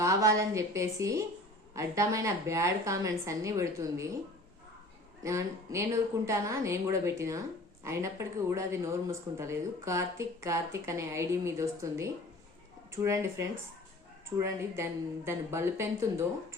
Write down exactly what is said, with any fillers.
కావాలని చెప్పేసి అడ్డమైన బ్యాడ్ కామెంట్స్ అన్ని పెడుతుంది. నేను ఊరుకుంటానా, నేను కూడా పెట్టినా, అయినప్పటికీ కూడా అది నోరు మూసుకుంటలేదు. కార్తిక్ కార్తిక్ అనే ఐడి మీద వస్తుంది. చూడండి ఫ్రెండ్స్, చూడండి దాని దాని బల్బ్ ఎంత ఉందో.